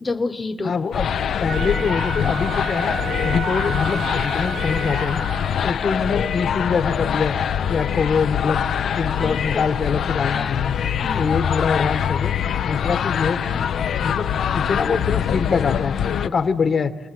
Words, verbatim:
जब वो हीट हाँ, होता वो अब पहले तो होते थे, अभी तो क्या है ना, बिकॉज मतलब जितने फोन आते हैं ना, एक तो इन्होंने ई सिम जैसा कर दिया है कि आपको वो मतलब सिम स्लॉट निकाल के अलग से डालना नहीं है, तो ये थोड़ा एडवांस हो गया। दूसरा चीज़ ये है, मतलब पीछे ना वो सिर्फ स्क्रीन टच आता है, तो काफ़ी बढ़िया है।